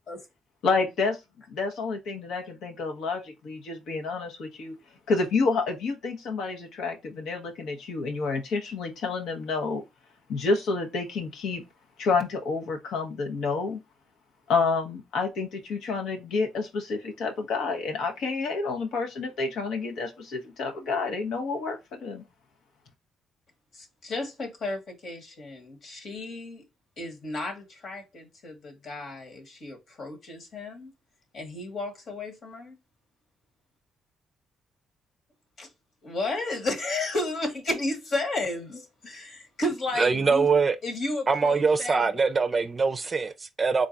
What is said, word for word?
Like that's that's the only thing that I can think of logically. Just being honest with you, because if you if you think somebody's attractive and they're looking at you and you are intentionally telling them no, just so that they can keep trying to overcome the no, um, I think that you're trying to get a specific type of guy, and I can't hate on the person if they trying to get that specific type of guy. They know what worked for them. Just for clarification, she is not attracted to the guy if she approaches him and he walks away from her? What? It doesn't make any sense. Cause like, you know what? If you I'm on your side, that don't make no sense at all.